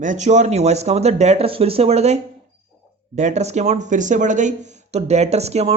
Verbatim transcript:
mature नहीं हुआ, इसका मतलब डेटर्स फिर से बढ़ गए, डेटर्स की अमाउंट फिर से बढ़ गई, तो डेटर्स की अमाउंट